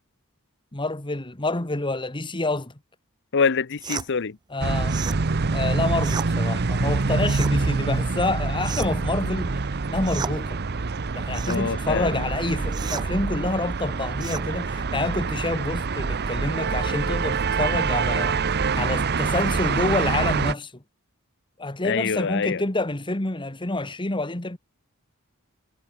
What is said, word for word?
مارفل مارفل ولا دي سي قصدك؟ ولا دي سي، سوري. آه. آه لا، مارفل بصراحة ما مقتنعش بدي سي، دي بحسها أحلى ما في مارفل إنها مربوطة. يعني هتيجي اه تتفرج فعلا. على أي فيلم، الأفلام كلها رابطة ببعضيها كده. يعني أنا كنت شايف بوست بيتكلم لك عشان تقدر تتفرج على على التسلسل جوه العالم نفسه. هتلاقي نفسك ايوه ممكن ايوه. تبدأ من فيلم من ألفين وعشرين وبعدين تبدأ